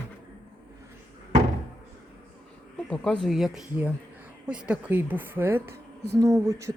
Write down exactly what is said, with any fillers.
Ну, показую, як є. Ось такий буфет. Знову